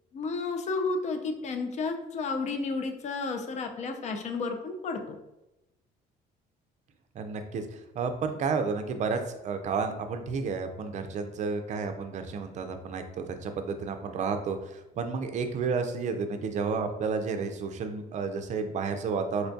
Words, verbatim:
मग असं होतं, की त्यांच्याच आवडी-निवडीचा असर आपल्या फॅशनवर पण पडतो. अ, नक्कीच. अ, पण काय होतं ना, की बऱ्याच अ, काळात आपण ठीक आहे, आपण घरच्यांचं काय आपण घरचे म्हणतात, आपण ऐकतो, त्यांच्या पद्धतीने आपण राहतो. पण मग एक वेळ अशी येते ना, की जेव्हा आपल्याला जे आहे सोशल अ, जसं एक बाहेरचं वातावरण